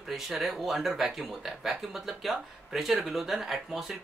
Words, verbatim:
Pressure है वो under vacuum होता है। वैक्यूम मतलब क्या, प्रेशर बिलो देन एटमॉस्फेरिक